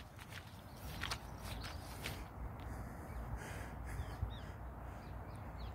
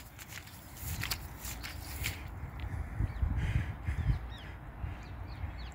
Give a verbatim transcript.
(no speech)